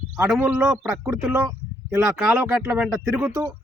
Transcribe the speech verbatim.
అడవుల్లో ప్రకృతిలో ఇలా కాలువ కట్ల వెంట తిరుగుతూ